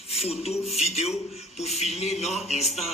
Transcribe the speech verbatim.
photo, vidéo pour filmer dans Insta.